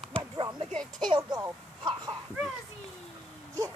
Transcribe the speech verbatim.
My drum, look at that tail go. Ha ha. Rosie!